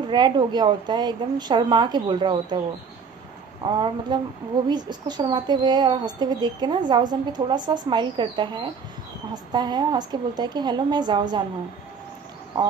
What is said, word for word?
Red हो गया होता है, एकदम शर्मा के बोल रहा होता है वो। और मतलब वो भी उसको शर्माते हुए और हंसते हुए देख के ना जाओ जान पे थोड़ा सा स्माइल करता है, हंसता है और हंस के बोलता है कि हेलो मैं जाओ जान हूँ।